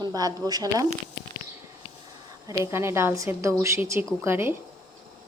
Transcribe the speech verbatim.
ভাত বসালাম আর এখানে ডাল সেদ্ধ বসিয়েছি কুকারে।